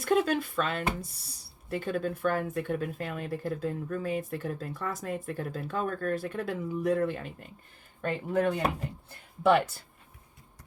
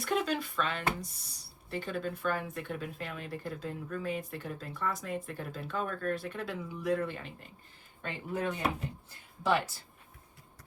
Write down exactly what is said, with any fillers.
could have been friends. They could have been friends. They could have been family. They could have been roommates. They could have been classmates. They could have been coworkers. They could have been literally anything, right? Literally anything. But